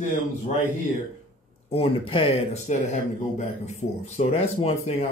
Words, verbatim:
stems right here on the pad instead of having to go back and forth. So that's one thing I